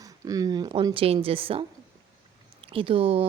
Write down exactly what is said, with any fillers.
ಒಂದು ಚೇಂಜಸ್. ಇದು